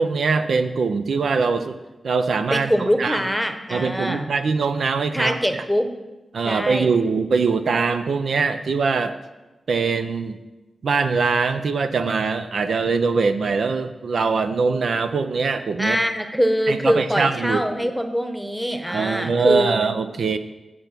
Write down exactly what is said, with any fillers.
พวกนี้เป็นกลุ่มที่ว่าเราเราสามารถเป็นกลุ่มลูกค้าเราเป็นกลุ่มลูกค้าที่โน้มน้าวให้เขา target group เอ่อไปอยู่ไปอยู่ตามพวกนี้ที่ว่าเป็นบ้านล้างที่ว่าจะมาอาจจะรีโนเวทใหม่แล้วเราโน้มน้าวพวกนี้กลุ่มนี้คือคือปล่อยเช่าให้คนพวกนี้อ่าคือโอเค